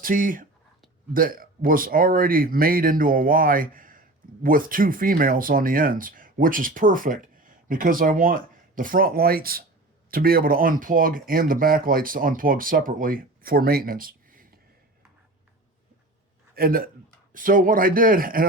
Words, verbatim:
T that was already made into a Y with two females on the ends, which is perfect because I want the front lights to be able to unplug and the back lights to unplug separately for maintenance. And so what I did, and